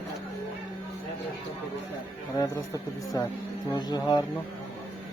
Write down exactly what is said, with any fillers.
Ретро сто п'ятдесят. Дуже гарно.